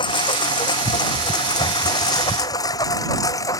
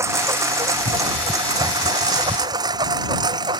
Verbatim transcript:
(no speech)